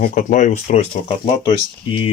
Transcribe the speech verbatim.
котла и устройство котла, то есть и